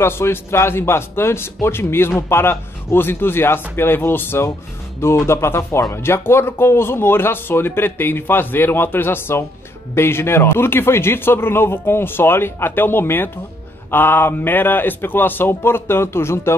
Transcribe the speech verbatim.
ações trazem bastante otimismo para os entusiastas pela evolução do, da plataforma. De acordo com os rumores, a Sony pretende fazer uma atualização bem generosa. Tudo que foi dito sobre o novo console até o momento, a mera especulação, portanto, juntamos